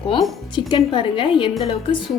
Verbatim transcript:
இருக்கும். சிக்கன் பாருங்கள் எந்த அளவுக்கு சூப்பர்